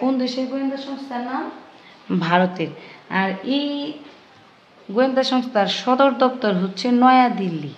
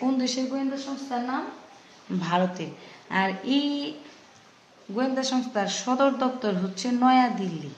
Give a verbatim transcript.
কোন দেশের গোয়েন্দা সংস্থার নাম? ভারতের। আর এই গোয়েন্দা সংস্থার সদর দপ্তর হচ্ছে নয়াদিল্লি।